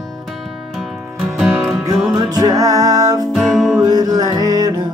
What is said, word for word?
Gonna drive through Atlanta.